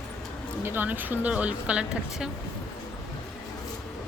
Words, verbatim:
এটা অনেক সুন্দর অলিভ কালার থাকছে।